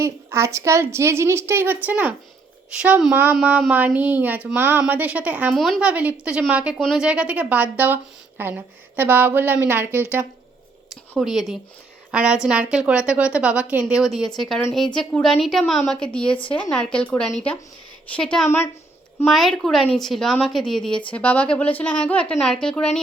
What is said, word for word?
আজকাল যে জিনিসটাই হচ্ছে না, সব মা মা মা নিয়েই আছে। মা আমাদের সাথে এমনভাবে লিপ্ত যে মাকে কোনো জায়গা থেকে বাদ দেওয়া হয় না। তাই বাবা বললো আমি নারকেলটা কুড়িয়ে দিই। আর আজ নারকেল কোড়াতে কোড়াতে বাবা কেঁদেও দিয়েছে, কারণ এই যে কুড়ানিটা মা আমাকে দিয়েছে, নারকেল কুড়ানিটা, সেটা আমার মায়ের কুড়ানি ছিল, আমাকে দিয়ে দিয়েছে। বাবাকে বলেছিল হ্যাঁ গো একটা নারকেল কুড়ানি